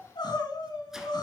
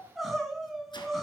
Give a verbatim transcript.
(no speech)